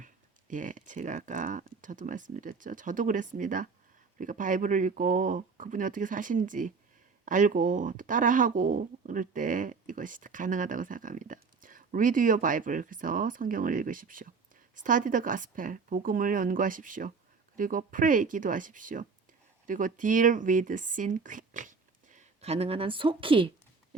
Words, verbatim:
예, 제가 아까 저도 말씀드렸죠. 저도 그랬습니다. 우리가 바이블을 읽고 그분이 어떻게 사신지 알고 또 따라하고 그럴 때 이것이 가능하다고 생각합니다. Read your Bible. 그래서 성경을 읽으십시오. Study the Gospel. 복음을 연구하십시오. 그리고 Pray. 기도하십시오. 그리고 Deal with sin quickly. 가능한 한 속히